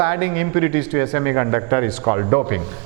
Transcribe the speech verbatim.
Adding impurities to a semiconductor is called doping.